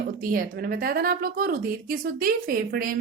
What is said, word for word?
होती है। तो मैंने बताया था ना आप लोग को, रुधिर की शुद्धि फेफड़े में